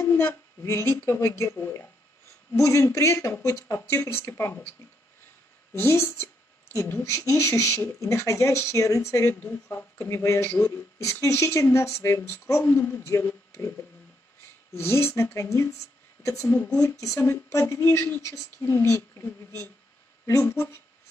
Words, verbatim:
великого героя, будь он при этом хоть аптекарский помощник. Есть идущие, ищущие и находящие рыцаря духа в камевояжере исключительно своему скромному делу преданному. Есть, наконец, этот самый горький, самый подвижнический лик любви. Любовь